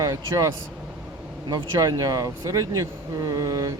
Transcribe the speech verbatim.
час навчання в середніх